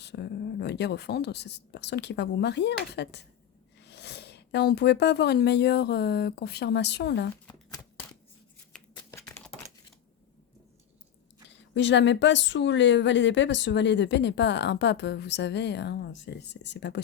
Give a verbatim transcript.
le hiérophante, c'est cette personne qui va vous marier en fait. Et on ne pouvait pas avoir une meilleure euh, confirmation là. Oui, je la mets pas sous les valets d'épée parce que le valet d'épée n'est pas un pape, vous savez, hein, c'est pas possible.